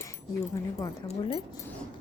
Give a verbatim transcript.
দিয়ে ওখানে কথা বলে